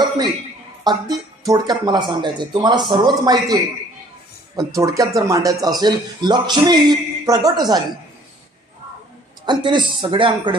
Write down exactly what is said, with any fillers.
नाही. अगदी थोडक्यात मला सांगायचं आहे, तुम्हाला सर्वच माहिती आहे पण थोडक्यात जर मांडायचं असेल, लक्ष्मी ही प्रगट झाली आणि तिने सगळ्यांकडे